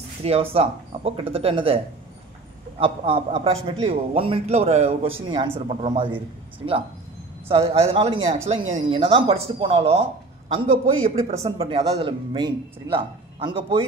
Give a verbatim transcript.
Three hours தான். அப்போது கிட்டத்தட்ட என்னது அப் அப்ராக்சிமேட்லி ஒன் மினிட்ல ஒரு கொஸ்டின் நீங்கள் ஆன்சர் பண்ணுற மாதிரி இருக்குது. சரிங்களா? ஸோ அது அதனால் நீங்கள் ஆக்சுவலாக இங்கே நீங்கள் என்ன தான் படிச்சுட்டு போனாலும் அங்கே போய் எப்படி ப்ரெசென்ட் பண்ணுறீங்க, அதாவது அதில் மெயின். சரிங்களா? அங்கே போய்